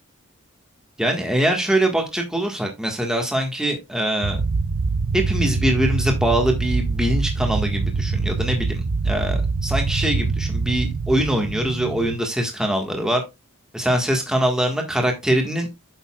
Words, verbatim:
Yani eğer şöyle bakacak olursak mesela sanki e, hepimiz birbirimize bağlı bir bilinç kanalı gibi düşün ya da ne bileyim e, sanki şey gibi düşün, bir oyun oynuyoruz ve oyunda ses kanalları var ve sen ses kanallarına karakterinin